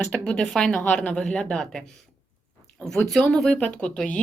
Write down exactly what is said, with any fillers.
ж так буде файно, гарно виглядати. В цьому випадку то